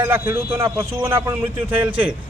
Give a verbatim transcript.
ખેડૂતોના પશુઓના પણ મૃત્યુ થયેલ છે।